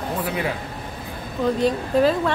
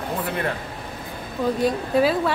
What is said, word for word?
¿Cómo se mira? Pues bien, te ves guapo.